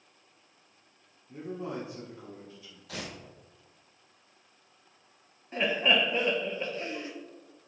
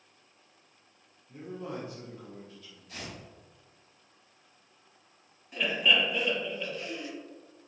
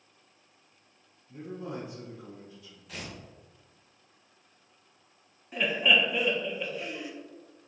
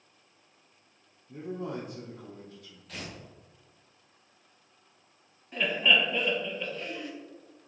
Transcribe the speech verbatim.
Never mind, said the co-editor.